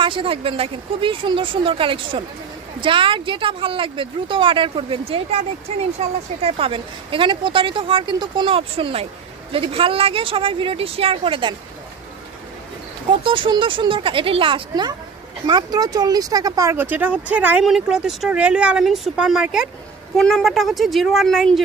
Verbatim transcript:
পাশে থাকবেন। দেখেন খুবই সুন্দর সুন্দর কালেকশন, যার যেটা ভালো লাগবে দ্রুত অর্ডার করবেন। যেটা দেখছেন ইনশাল্লাহ সেটাই পাবেন, এখানে প্রতারিত হওয়ার কিন্তু কোনো অপশন নাই। যদি ভাল লাগে সবাই ভিডিওটি শেয়ার করে দেন। কত সুন্দর সুন্দর, এটাই লাস্ট না, মাত্র চল্লিশ টাকা পার গজ। এটা হচ্ছে রায়মণি ক্লথ স্টোর, রেলওয়ে আলামিন সুপার মার্কেট। ফোন নাম্বারটা হচ্ছে জিরো ওয়ান নাইন